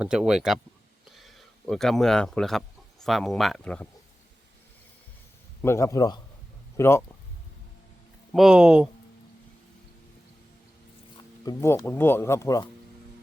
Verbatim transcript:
มันจะอวยกับอวยกับเมื่อพูดแล้วครับฟ้ามังบาดพูดแล้วครับเมื่อครับพี่น้องพี่น้องโบเป็นบวกเป็นบวกครับพูดแล้ว